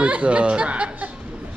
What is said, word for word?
With the